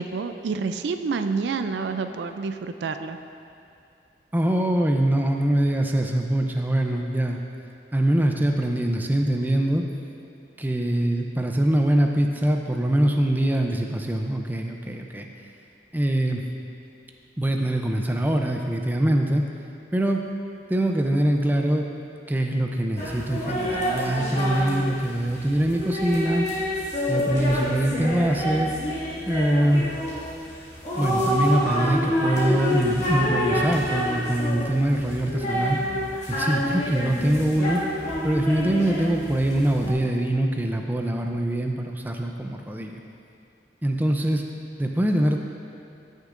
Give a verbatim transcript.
y recién mañana vas a poder disfrutarla. Ay, no, no me digas eso, pucha, bueno, ya. Al menos estoy aprendiendo, estoy entendiendo que para hacer una buena pizza, por lo menos un día de anticipación. Ok, ok, ok. Eh, Voy a tener que comenzar ahora, definitivamente, pero tengo que tener en claro qué es lo que necesito en general. Ya aprendí lo que debo tener en mi cocina, ya aprendí los ingredientes bases. eh, bueno, también aprendí que puedo improvisar con, con el tema del radio artesanal. Sí, creo que no tengo uno, pero definitivamente tengo por ahí una botella de vino que la puedo lavar muy bien para usarla como rodillo. Entonces, después de tener